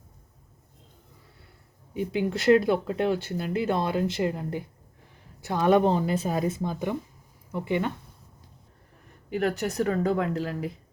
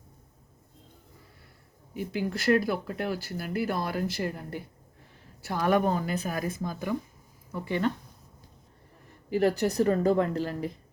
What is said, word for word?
ఈ పింక్ షేడ్ది ఒక్కటే వచ్చిందండి, ఇది ఆరెంజ్ షేడ్ అండి. చాలా బాగున్నాయి శారీస్ మాత్రం. ఓకేనా, ఇది వచ్చేసి రెండో బండిల్ అండి.